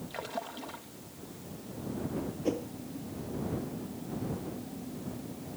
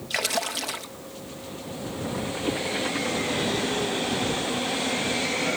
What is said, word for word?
(no speech)